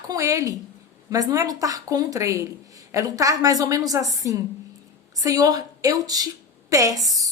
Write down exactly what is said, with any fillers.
com ele, mas não é lutar contra ele. É lutar mais ou menos assim: Senhor, eu te peço